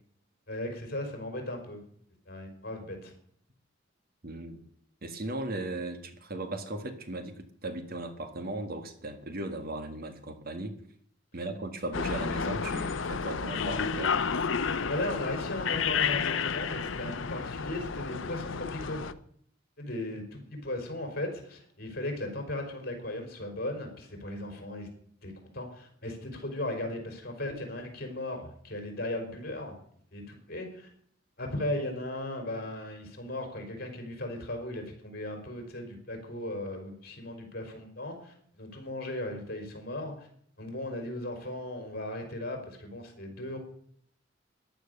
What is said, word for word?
Et avec c'est ça, ça m'embête un peu. C'est un- une brave bête. Hmm. Et sinon, le- tu prévois, parce qu'en fait, tu m'as dit que tu habitais en appartement, donc c'était un peu dur d'avoir un animal de compagnie. Mais là, quand tu vas bouger à la maison, tu prévois quoi faire? Bah là, on a réussi à en avoir un récemment, mais c'était un peu particulier, c'était des poissons tropicaux. C'était des tout petits poissons en fait, et il fallait que la température de l'aquarium soit bonne, puis c'était pour les enfants, ils étaient contents, mais c'était trop dur à garder parce qu'en fait, il y en a un qui est mort, qui est allé derrière le bulleur, il s'est étouffé. Après, il y en a un, ben, ils sont morts quand il y a quelqu'un qui est venu faire des travaux, il a fait tomber un peu, tu sais, du placo euh, ou du ciment du plafond dedans. Ils ont tout mangé, résultat, ils sont morts. Donc bon, on a dit aux enfants, on va arrêter là parce que bon, c'était deux euros